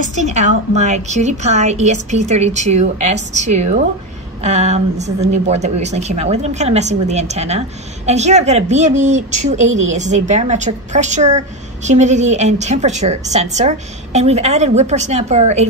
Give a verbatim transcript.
Testing out my Cutie Pie E S P thirty-two S two. Um, this is the new board that we recently came out with, and I'm kind of messing with the antenna. And here I've got a B M E two eighty. This is a barometric pressure, humidity, and temperature sensor. And we've added whippersnapper